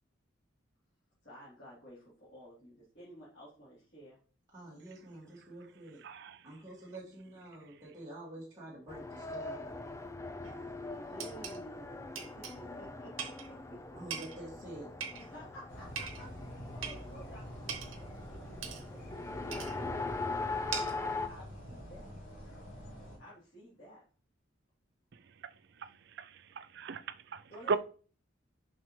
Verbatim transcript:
So I'm God grateful for all of you. Does anyone else want to share? Uh, yes, ma'am, just real quick. I'm supposed to let you know that they always try to break the story. I'm gonna let that sit. I received that. Go ahead.